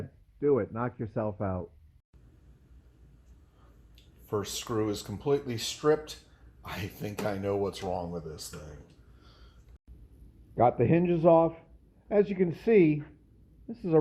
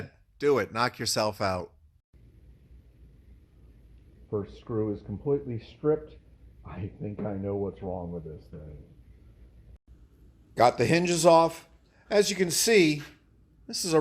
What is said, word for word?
Do it. Knock yourself out. First screw is completely stripped. I think I know what's wrong with this thing. Got the hinges off. As you can see, this is a